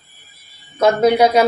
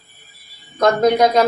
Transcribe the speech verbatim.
কদবেলটাকে